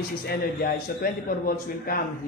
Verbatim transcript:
This is Energized. So twenty-four volts will come